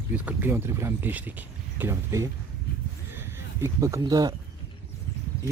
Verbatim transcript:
yüz kırk kilometre falan geçtik kilometreyi. İlk bakımda